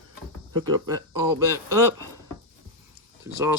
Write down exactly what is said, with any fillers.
Hook it up all back up. Exhaust